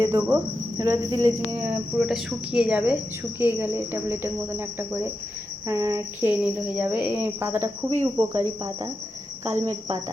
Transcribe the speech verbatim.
দিয়ে দেবো। রোদে দিলে পুরোটা শুকিয়ে যাবে, শুকিয়ে গেলে ট্যাবলেটের মতন একটা করে খেয়ে নিলে হয়ে যাবে। এই পাতাটা খুবই উপকারী পাতা, কালমেঘ পাতা।